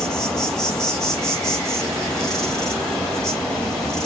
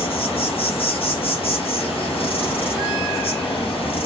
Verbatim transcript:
(no speech)